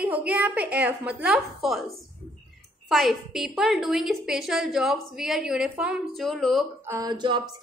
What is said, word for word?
हो गया यहाँ पे एफ मतलब false. Five, people doing special jobs wear uniforms, जो लोग जॉब्स